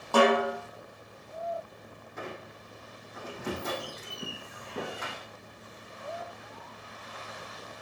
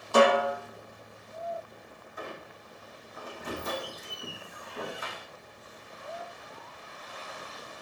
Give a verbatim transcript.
(no speech)